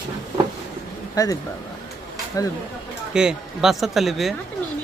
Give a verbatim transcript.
Hadi baba. Hadi. Ke, basta talibe.